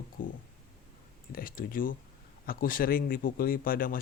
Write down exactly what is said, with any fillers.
Aku tidak setuju. Aku sering dipukuli pada masa